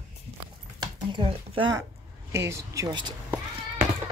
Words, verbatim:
Okay, that is just